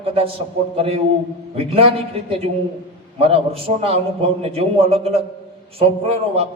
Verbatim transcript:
કદાચ સપોર્ટ કરે એવું વૈજ્ઞાનિક રીતે જો હું મારા વર્ષોના અનુભવને જે હું અલગ અલગ સોફ્ટવેરો વાપરું